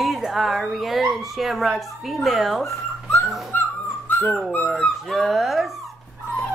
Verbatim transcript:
These are Rhiannon and Shamrock's females. Gorgeous.